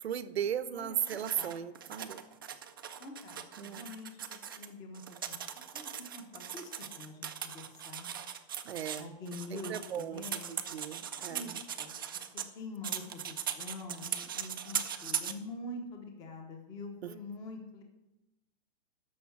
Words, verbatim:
fluidez nas relações, sabe. Então tá, Hum. realmente você me deu uma a gente conversar, É, alguém sempre é neutro, bom né, dividir. É. isso, que tem uma outra visão e e conselho. Muito obrigada, viu, foi muito